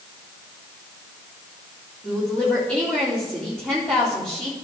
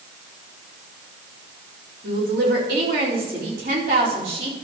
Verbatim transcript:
We will deliver anywhere in the city ten thousand sheep,